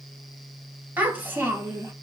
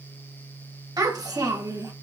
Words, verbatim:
Axel.